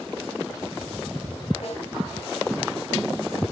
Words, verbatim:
(no speech)